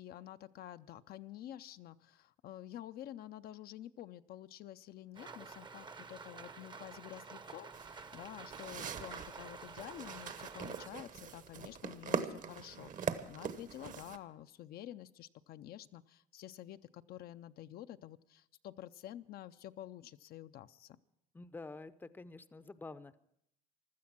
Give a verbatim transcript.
И она такая: "Да, конечно". Э, я уверена, она даже уже не помнит, получилось или нет, но сам факт вот этого вот мылка из грязь лицом, да, что всё, она такая вот идеальная, у неё всё получается, да, конечно, у неё всё хорошо. Она ответила: "Да", с уверенностью, что, конечно, все советы, которые она даёт, это вот стопроцентно всё получится и удастся. Да, это, конечно, забавно.